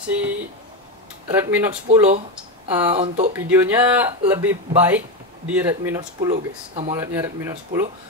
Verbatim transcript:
Si Redmi Note sepuluh uh, untuk videonya lebih baik di Redmi Note sepuluh guys, AMOLED-nya Redmi Note sepuluh.